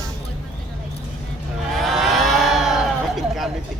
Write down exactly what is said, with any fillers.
โค้ชมันเป็นอะไรที่ไม่แน่นอนเขาปิดกั้นไม่ปิด